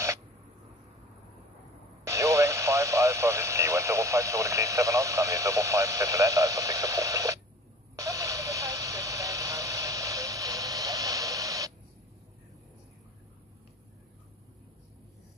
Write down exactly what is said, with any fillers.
Eurowings five Alpha Whiskey, when zero five zero degrees seven knots, runway zero five clear to land, Alpha six approved.